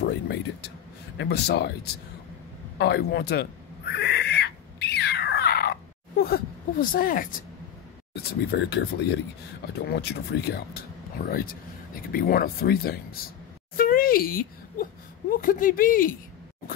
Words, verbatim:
Brain made it. And besides, I want to... What? What was that? Listen to me very carefully, Eddie. I don't want you to freak out, alright? It could be one of three things. Three? What, what could they be?